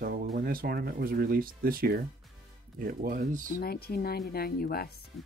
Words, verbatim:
So when this ornament was released this year, it was nineteen ninety-nine U S